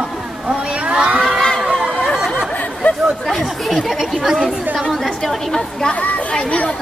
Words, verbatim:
応援を出していただきまして、吸ったもん出しておりますが、はい、見事